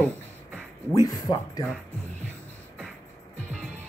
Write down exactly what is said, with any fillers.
We fucked up.